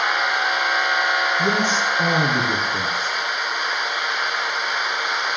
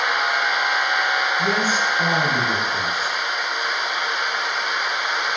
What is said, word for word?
Yes, all the distance.